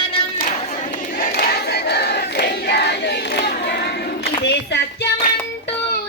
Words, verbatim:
ఇదే సత్యమంటూ